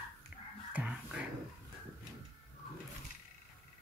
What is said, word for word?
Так.